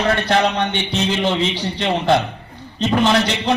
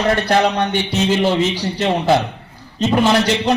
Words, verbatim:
Already చాలా మంది టీవీలో వీక్షించే ఉంటారు. ఇప్పుడు మనం చెప్పుకుంటే